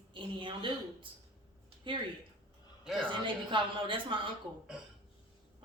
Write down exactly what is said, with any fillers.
any young dudes. Period. Yeah. Because then they be calling, no, that's my uncle.